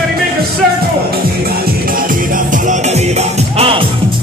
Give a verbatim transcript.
Make a circle.